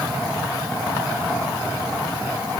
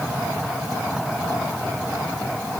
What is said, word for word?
(no speech)